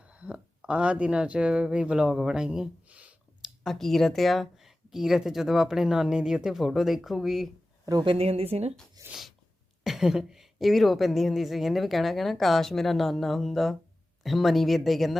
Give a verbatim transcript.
ਆਹ ਦਿਨਾਂ 'ਚ ਵੀ ਵਲੋਗ ਬਣਾਈਏ। ਆ ਕੀਰਤ ਆ, ਕੀਰਤ ਜਦੋਂ ਆਪਣੇ ਨਾਨੇ ਦੀ ਉੱਥੇ ਫੋਟੋ ਦੇਖੂਗੀ ਰੋ ਪੈਂਦੀ ਹੁੰਦੀ ਸੀ ਨਾ, ਇਹ ਵੀ ਰੋ ਪੈਂਦੀ ਹੁੰਦੀ ਸੀ। ਇਹਨੇ ਵੀ ਕਹਿਣਾ ਕਹਿਣਾ ਕਾਸ਼ ਮੇਰਾ ਨਾਨਾ ਹੁੰਦਾ। ਮਨੀ ਵੀ ਇੱਦਾਂ ਹੀ ਕਹਿੰਦਾ